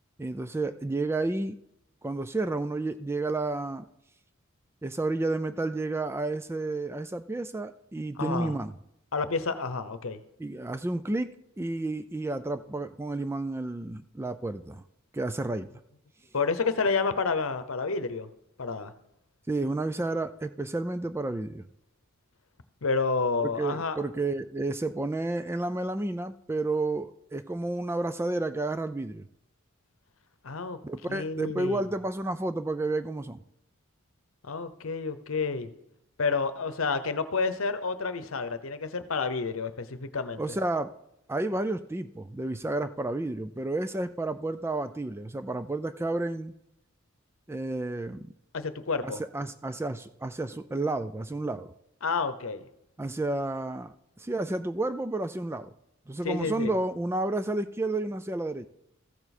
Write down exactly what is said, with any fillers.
Entonces llega ahí, cuando cierra, uno lle- llega a la, esa orilla de metal llega a, ese, a esa pieza y tiene un Ajá. imán. A la pieza, ajá, ok. Y hace un clic y, y atrapa con el imán el- la puerta, queda cerradita. Por eso que se le llama para, para vidrio, para... Sí, una bisagra especialmente para vidrio. Pero, Porque, ajá, porque eh, se pone en la melamina, pero es como una abrazadera que agarra el vidrio. ah, ok. Después, después igual te paso una foto para que veas cómo son. Ah, ok, ok. Pero, o sea, que no puede ser otra bisagra, tiene que ser para vidrio O específicamente. sea, hay varios tipos de bisagras para vidrio, pero esa es para puertas abatibles, o sea, para puertas que abren eh, Hacia tu hacia, cuerpo. hacia, hacia su- hacia su- el lado, hacia un lado. Ah, ok. Hacia, sí, hacia tu cuerpo, pero hacia un lado. Entonces, Sí, como sí, son dos, sí. una abre hacia la izquierda y una hacia la derecha.